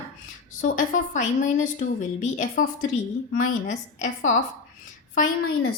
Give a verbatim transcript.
So f of five minus two will be f of three minus f of five minus